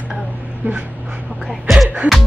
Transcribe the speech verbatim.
Oh, okay.